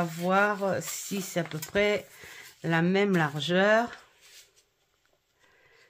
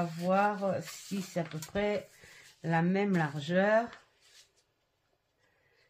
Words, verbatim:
On va voir si c'est à peu près la même largeur.